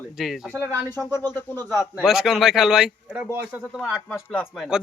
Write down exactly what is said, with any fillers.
জি জি আসলে রানী শঙ্কর বলতে কোনো জাত নাই। বয়স কেমন ভাই খাল ভাই? এটা বয়স আছে তোমার আট মাস প্লাস মাইনাস।